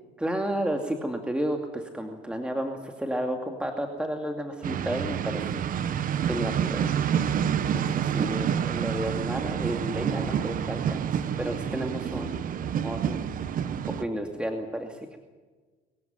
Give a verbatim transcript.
Claro, sí, como te digo, pues como planeábamos hacer algo con papas para los demás invitados, me parece genial. Pues, así lo de hornear es leña, no puede falta. Pero si tenemos un horno un poco industrial, me parece que